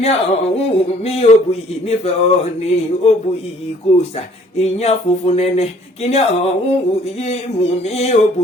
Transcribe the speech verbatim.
mi ò bu iyì nífẹ̀ẹ́ ọ ni ó bu iyì kò sà ìyẹn funfun nẹ́nẹ́ kí ni ọ̀hún ìmú mi ò bu.